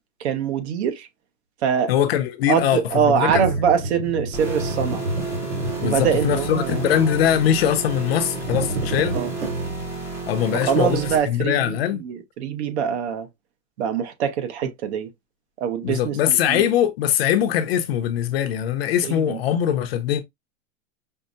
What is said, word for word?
كان مدير، ف هو كان مدير قد اه اه عرف فمركز. بقى سر سر الصنعة، بالظبط، وبدأ وفي ان نفس الوقت هو البراند ده مشي اصلا من مصر، خلاص اتشال اه او ما بقاش موجود فخلاص في بقى 3 اسكندريه على الاقل. بي ثري بي بقى بقى محتكر الحتة دي، او بالظبط، البيزنس بس الكبير. عيبه بس عيبه كان اسمه بالنسبه لي، يعني انا ايه اسمه بقى؟ عمره ما شدني.